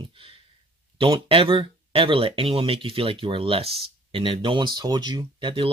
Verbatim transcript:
Don't ever, ever let anyone make you feel like you are less. And if no one's told you that they love you,